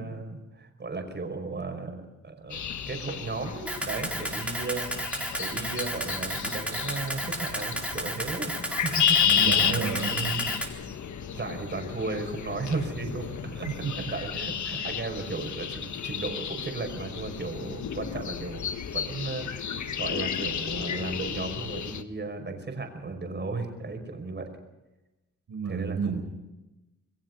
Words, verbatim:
gọi là kiểu uh, uh, kết hội nhóm đấy để đi uh, để đi uh, gọi là đánh khách hàng kiểu thế. Giải thì toàn thua không nói làm gì luôn. Tại anh em là kiểu trình, trình độ cũng chênh lệch mà, nhưng mà kiểu quan trọng là kiểu vẫn uh, gọi là kiểu làm được nhóm rồi đi uh, đánh xếp hạng là được rồi đấy, kiểu như vậy. Thế nên là không